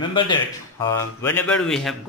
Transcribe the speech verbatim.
Remember that uh, whenever we have